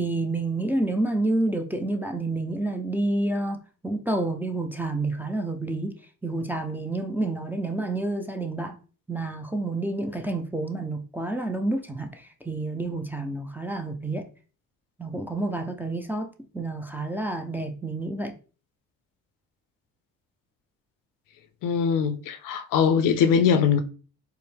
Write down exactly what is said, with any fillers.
Thì mình nghĩ là nếu mà như điều kiện như bạn thì mình nghĩ là đi, ơ, Vũng Tàu hoặc đi Hồ Tràm thì khá là hợp lý. Thì Hồ Tràm thì như mình nói đấy, nếu mà như gia đình bạn mà không muốn đi những cái thành phố mà nó quá là đông đúc chẳng hạn, thì, ờ, đi Hồ Tràm nó khá là hợp lý đấy. Nó cũng có một vài các cái resort là khá là đẹp, mình nghĩ vậy. Ừm, ừ, vậy thì bây giờ mình